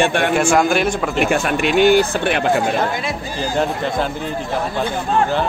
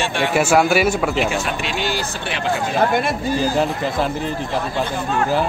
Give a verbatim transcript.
Liga Santri ini seperti apa? Liga Santri ini seperti apa gambarnya? Ini ada Liga Santri di Kabupaten Blora.